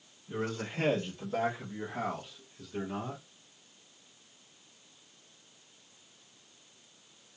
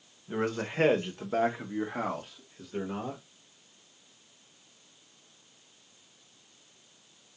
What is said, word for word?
There is a hedge at the back of your house, is there not?